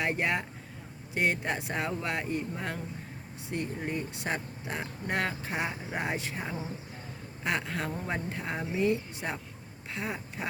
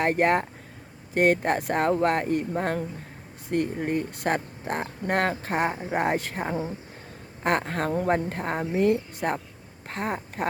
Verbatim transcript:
อายะเจตสาวาอิมังสิริสัตตนาคาราชังอหังวันทามิสัพพะทา